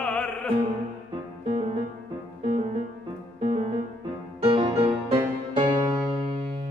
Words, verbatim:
(no speech)